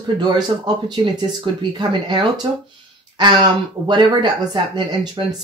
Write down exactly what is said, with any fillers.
doors of opportunities could be coming out. Um, whatever that was happening, entrance